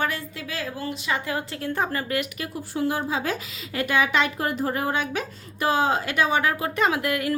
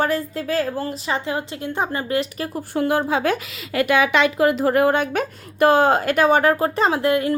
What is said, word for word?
Coverage দেবে এবং সাথে হচ্ছে কিন্তু আপনার ব্রেস্টকে খুব সুন্দরভাবে এটা টাইট করে ধরেও রাখবে। তো এটা অর্ডার করতে আমাদের